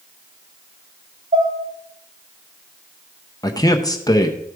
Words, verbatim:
I can't stay.